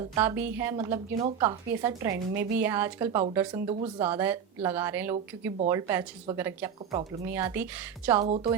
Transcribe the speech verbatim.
चलता भी है, मतलब यू नो काफ़ी ऐसा ट्रेंड में भी है आजकल। पाउडर सिंदूर ज़्यादा लगा रहे हैं लोग क्योंकि बॉल्ड पैचेस वगैरह की आपको प्रॉब्लम नहीं आती। चाहो तो